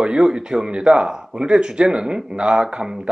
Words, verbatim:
유 유태우입니다. 오늘의 주제는 나아감다.